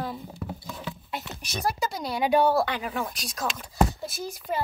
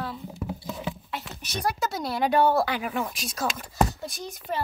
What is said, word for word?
Um, I think she's like the banana doll. I don't know what she's called, but she's from